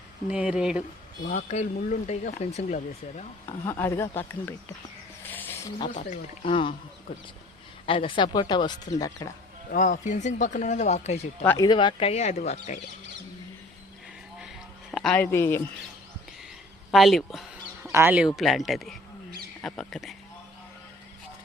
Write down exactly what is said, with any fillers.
నేరేడు వాకాయలు ముళ్ళు ఉంటాయిగా, ఫెన్సింగ్ లాగా వేసారా? అదిగా పక్కన పెట్టా కొంచెం అది సపోటా వస్తుంది అక్కడ. ఫెన్సింగ్ పక్కన ఉన్నది వాకాయ చెట్టు. ఇది వాకాయ, అది వాకాయ. అది ఆలివ్ ఆలివ్ ప్లాంట్ అది ఆ పక్కనే.